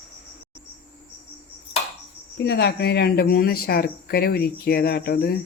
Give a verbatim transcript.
പിന്നെ ഇതാക്കണേ രണ്ട് മൂന്ന് ശർക്കര ഉരുക്കിയതാട്ടോ അത്.